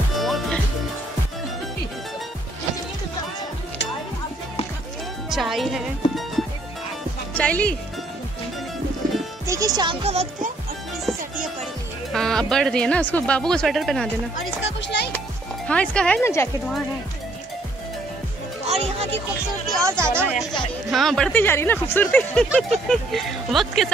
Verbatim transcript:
चाय है, चाय ली। देखिए शाम का वक्त है और थोड़ी सी सर्दियाँ बढ़ रही है। हाँ अब बढ़ रही है ना, उसको बाबू को स्वेटर पहना देना। और इसका कुछ लाई? हाँ इसका है ना जैकेट, वहाँ है। और यहाँ की खूबसूरती और ज्यादा होती जा रही है। हाँ बढ़ती जा रही है ना खूबसूरती वक्त के साथ।